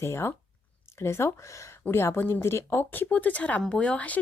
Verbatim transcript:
돼요. 그래서 우리 아버님들이 어 키보드 잘 안 보여 하실